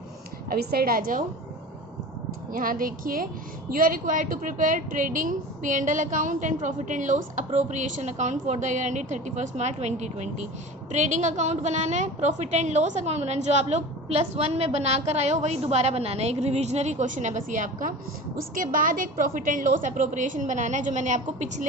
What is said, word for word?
अब इस साइड आ जाओ, यहाँ देखिए, you are required to prepare trading P and L account and profit and loss appropriation account for the year ended thirty first March twenty twenty. Trading account बनाना है, profit and loss account बनाना है, जो आप लोग plus one में बना कर आए हो वही दोबारा बनाना है, एक रिविजनरी क्वेश्चन है बस ये आपका। उसके बाद एक प्रॉफिट एंड लॉस अप्रोप्रिएशन बनाना है, जो मैंने आपको पिछले